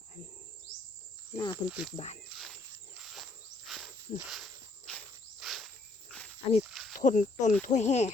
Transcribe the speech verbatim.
หน้าเพิ่นติดบานอันนี้ทนต้นถ้วยแห่